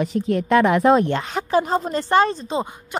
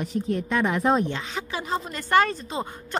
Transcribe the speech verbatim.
시기에 따라서 약간 화분의 사이즈도 좀